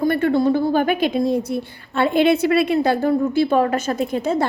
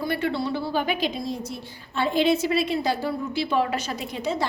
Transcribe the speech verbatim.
একটু ডুমো ডুমো ভাবে কেটে নিয়েছি। আর এই রেসিপিটা কিন্তু একদম রুটি পরোটার সাথে খেতে